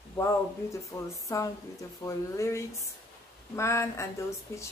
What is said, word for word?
wow, beautiful song, beautiful lyrics, man. And those pictures